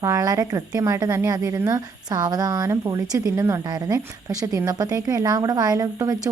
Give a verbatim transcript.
വളരെ കൃത്യമായിട്ട് തന്നെ അതിരുന്ന് സാവധാനം പൊളിച്ച് തിന്നുന്നുണ്ടായിരുന്നേ. പക്ഷെ തിന്നപ്പോഴത്തേക്കും എല്ലാം കൂടെ വായിലോട്ട് വെച്ച്